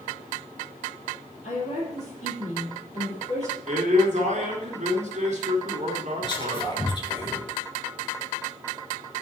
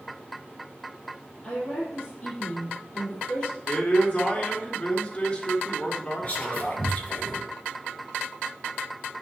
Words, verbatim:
I arrived this evening, and the first... It is, I am convinced, a strictly Orthodox.